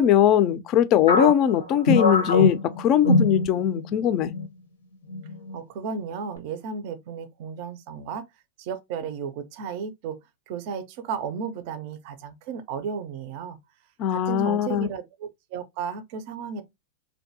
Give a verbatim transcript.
면 그럴 때 어려움은 어떤 게 있는지 나 그런 부분이 좀 궁금해. 어, 그건요, 예산 배분의 공정성과 지역별의 요구 차이, 또 교사의 추가 업무 부담이 가장 큰 어려움이에요. 같은 아. 정책이라도 지역과 학교 상황에